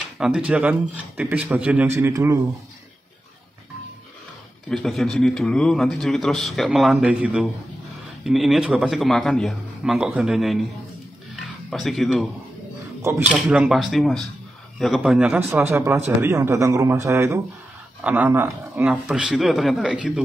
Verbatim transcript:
Nanti dia akan tipis bagian yang sini dulu. Tipis bagian sini dulu, nanti juga terus kayak melandai gitu. Ini ini juga pasti kemakan ya, mangkok gandanya ini. Pasti gitu. Kok bisa bilang pasti, Mas? Ya kebanyakan setelah saya pelajari yang datang ke rumah saya itu anak-anak ngabers itu ya ternyata kayak gitu.